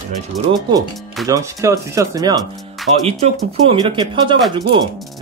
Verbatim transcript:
이런 식으로 꾹 고정시켜 주셨으면 어, 이쪽 부품 이렇게 펴져가지고